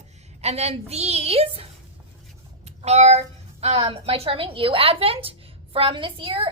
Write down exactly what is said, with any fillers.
And then these are um, my Charming You Advent from this year.